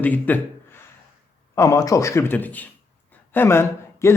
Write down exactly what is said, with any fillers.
gitti. Ama çok şükür bitirdik. Hemen